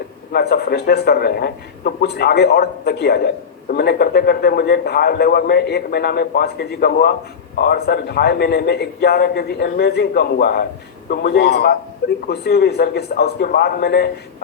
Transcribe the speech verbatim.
इतना अच्छा फ्रेशनेस कर रहे हैं तो कुछ आगे और तक आ जाए। तो मैंने करते करते मुझे ढाई लगभग में एक महीना में पाँच के जी कम हुआ और सर ढाई महीने में ग्यारह के जी अमेजिंग कम हुआ है। तो मुझे इस बात बड़ी खुशी हुई सर कि उसके बाद मैंने